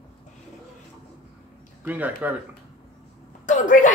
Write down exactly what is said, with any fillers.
Green guy, grab it. Go, green guy!